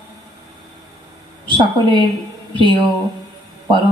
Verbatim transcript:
সকলের প্রিয় পরম